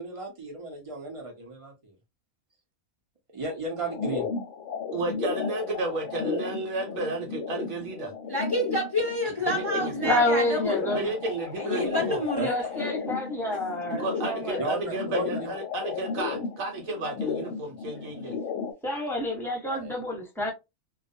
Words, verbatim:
Relati, mana jangan nak rakyat relati. Yan yan kan green. Wajan nang kita wajan nang beran ke kan ke leader. Lagi tapi ya clubhouse na ada pun. Betul mula. Kau ada ke ada ke banyak ada ke kan kan ke baca uniform change ni. Sang wale biar jual double start.